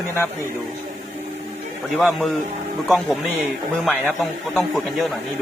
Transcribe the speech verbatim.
นี่นะครับนี่ดูพอดีว่ามือมือกล้องผมนี่มือใหม่นะครับต้องต้องฝึกกันเยอะหน่อยนี่